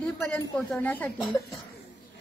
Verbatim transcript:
पर्यंत पोहोचवण्यासाठी